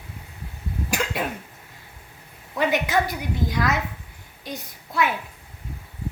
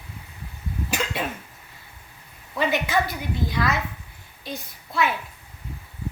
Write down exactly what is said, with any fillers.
When they come to the beehive, it's quiet.